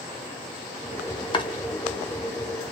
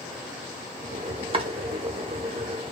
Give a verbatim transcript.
(no speech)